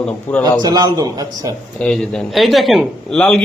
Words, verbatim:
পুরা লাল, আচ্ছা লাল দম, আচ্ছা এই যে দেন, এই দেখেন লাল